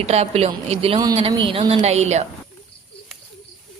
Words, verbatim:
ട്രാപ്പിലും ഇതിലും അങ്ങനെ മീനൊന്നും ഉണ്ടായില്ല.